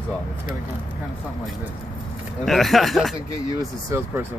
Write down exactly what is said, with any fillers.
It's going to go kind of something like this. And hopefully it doesn't get you as a salesperson